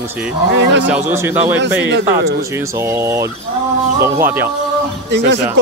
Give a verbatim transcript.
东西，那小族群它会被大族群所融化掉，应该是。